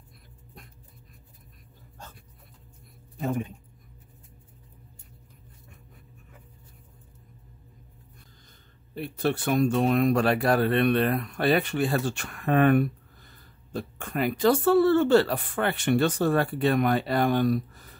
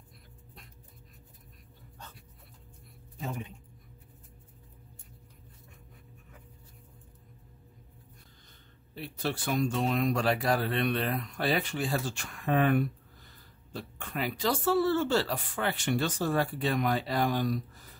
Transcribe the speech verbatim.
It took some doing, but I got it in there. I actually had to turn the crank just a little bit, a fraction, just so that I could get my Allen